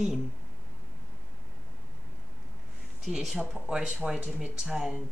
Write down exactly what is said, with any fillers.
die ich euch heute mitteilen